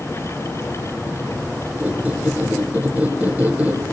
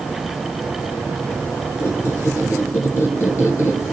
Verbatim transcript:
(no speech)